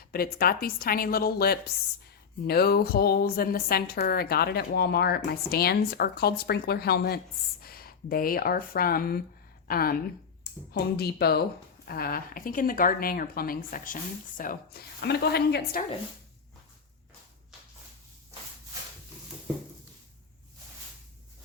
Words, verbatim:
but it's got these tiny little lips, no holes in the center. I got it at Walmart. My stands are called sprinkler helmets. They are from um, Home Depot, uh, I think in the gardening or plumbing section. So I'm gonna go ahead and get started.